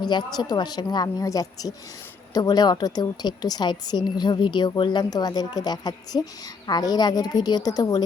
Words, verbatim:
যাচ্ছে, তোমার সঙ্গে আমিও যাচ্ছি। তো বলে অটোতে উঠে একটু সাইড সিনগুলো ভিডিও করলাম, তোমাদেরকে দেখাচ্ছি। আর এর আগের ভিডিওতে তো বলে